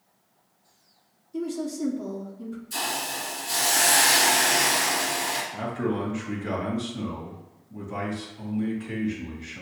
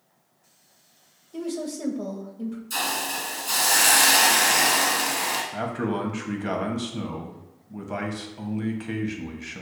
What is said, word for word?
They were so simple. After lunch, we got on snow, with ice only occasionally showing.